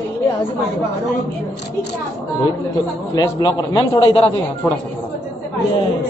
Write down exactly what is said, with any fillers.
flash block ma'am थोड़ा इधर आ जाइए, थोड़ा सा थोड़ा